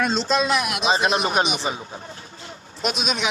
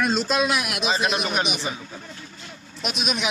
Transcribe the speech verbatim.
Local না? Local local local কতজন